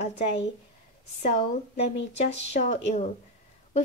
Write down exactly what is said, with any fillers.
a day. So let me just show you.